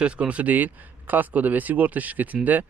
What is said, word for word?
söz konusu değil. Kaskoda ve sigorta şirketinde